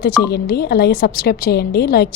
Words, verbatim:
చేయండి, అలాగే సబ్స్క్రైబ్ చేయండి, లైక్